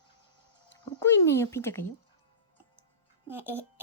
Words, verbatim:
웃고 있네요, 피자가요.